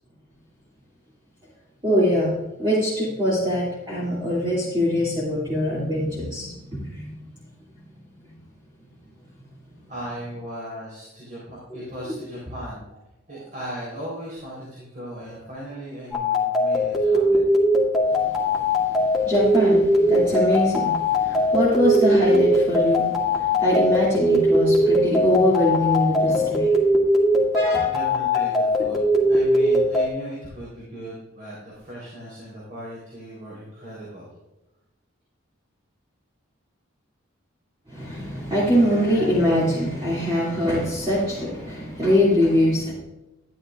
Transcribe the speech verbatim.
Oh, yeah. Which trip was that? I'm always curious about your adventures. I was to Japan. It was to Japan. I- I'd always wanted to go, and finally I m- made it happen. Japan, that's amazing. What was the highlight for you? I imagine it was pretty overwhelming in the best way. Definitely the food. I mean, I knew it would be good, but the freshness and the variety were incredible. I can only imagine. I have heard such rave reviews.